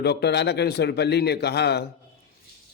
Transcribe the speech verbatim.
doctor Radhakrishna Sarvepalli ने कहा